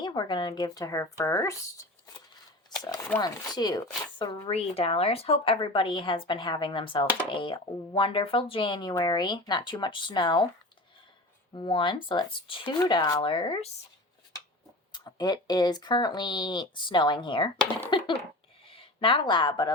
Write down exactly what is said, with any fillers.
we're going to give to her first. So one, two, three dollars. Hope everybody has been having themselves a wonderful January. Not too much snow. One, so that's two dollars. It is currently snowing here. Not a lot, but a